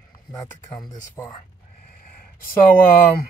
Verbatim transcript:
not to come this far. So um,